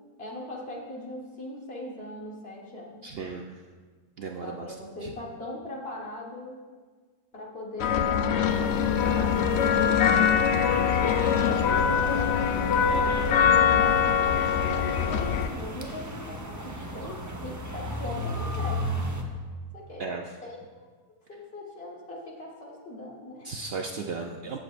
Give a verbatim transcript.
É no prospecto de uns cinco, seis anos, sete anos, Sim, demora sabe? Para você bastante. estar tão preparado para poder ficar só na faculdade. Só que aí É, tem seis, sete anos para ficar só estudando, né? só estudando. Eu-